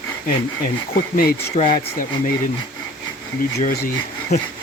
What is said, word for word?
and, and quick-made Strats that were made in New Jersey.